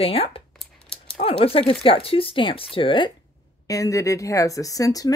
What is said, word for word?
stamp. Oh, it looks like it's got two stamps to it, and that it has a sentiment